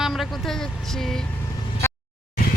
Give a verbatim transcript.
আমরা কোথায় যাচ্ছি?